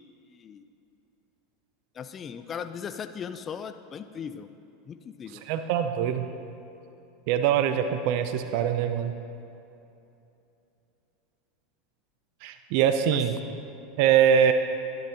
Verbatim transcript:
Assim, o cara de dezessete anos só é, é incrível. Muito incrível. Você já tá doido. E é da hora de acompanhar esses caras, né, mano? E assim, Mas, é,